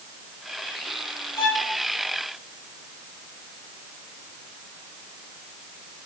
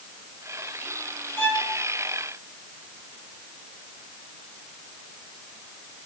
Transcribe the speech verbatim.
(no speech)